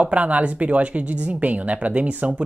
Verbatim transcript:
para análise periódica de desempenho, né, para demissão por